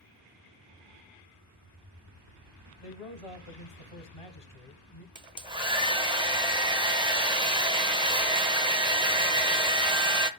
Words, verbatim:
They rose off against the first magistrate.